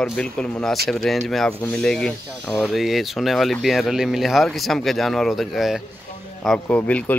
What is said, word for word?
और बिल्कुल मुनासिब रेंज में आपको मिलेगी। और ये सोने वाली भी है, रली मिली, हर किस्म के जानवर होते हैं आपको बिल्कुल